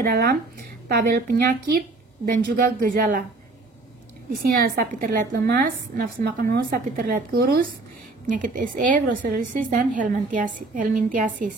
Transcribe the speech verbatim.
dalam tabel penyakit dan juga gejala. Di sini ada sapi terlihat lemas, nafsu makan menurun, sapi terlihat kurus, penyakit S E, brucellosis dan helminthiasis.